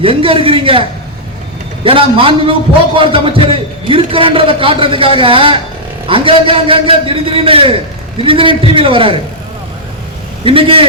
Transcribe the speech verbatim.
எங்க இருக்கிறீங்க? ஏன்னா மாண்புமிகு போக்குவரத்து அமைச்சர் இருக்கிறன்றதை காட்டுறதுக்காக அங்கங்க அங்கங்க திடீர் திடீர்னு திடீர் திடீர்னு டிவியில வராரு. இன்னைக்கு